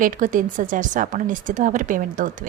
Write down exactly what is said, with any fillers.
ପ୍ଲେଟ୍କୁ ତିନିଶହ ଚାରିଶହ ଆପଣ ନିଶ୍ଚିତ ଭାବରେ ପେମେଣ୍ଟ ଦେଉଥିବେ।